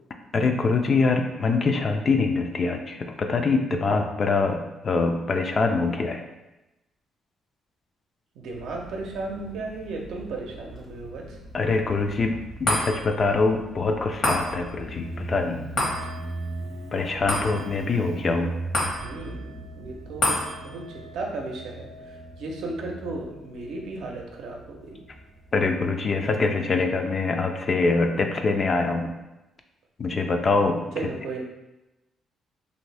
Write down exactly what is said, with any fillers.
अरे गुरुजी यार, मन की शांति नहीं मिलती आजकल। पता नहीं, दिमाग बड़ा अ, परेशान हो गया है। दिमाग परेशान हो गया है या तुम परेशान हो गए हो वत्स? अरे गुरुजी, मैं सच बता रहा हूँ, बहुत गुस्सा आता है गुरुजी। पता नहीं, परेशान तो मैं भी हो गया हूँ। हम्म, ये तो बहुत चिंता का विषय है। ये सुनकर तो मेरी भी हालत खराब हो गई। अरे गुरुजी, ऐसा कैसे चलेगा? मैं आपसे टिप्स लेने आया हूँ। मुझे बताओ चलो, कैसे। कोई